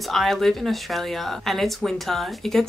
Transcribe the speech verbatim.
I live in Australia and it's winter. It gets